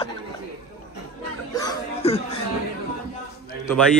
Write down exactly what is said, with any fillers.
तो भाई